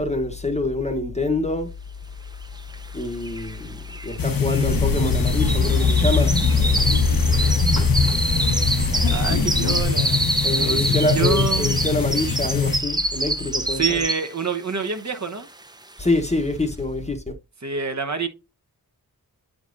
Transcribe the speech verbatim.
en el celu de una Nintendo y, y está jugando al Pokémon amarillo, creo que se llama. Ah, qué piola. Edición, Yo... edición amarilla, algo así, eléctrico puede sí, ser. Sí, uno, uno bien viejo, ¿no? Sí, sí, viejísimo, viejísimo. Sí, el amarillo.